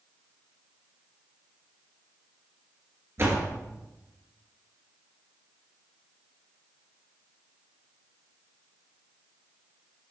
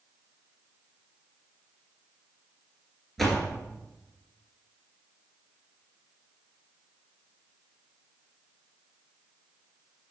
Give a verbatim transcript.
(no speech)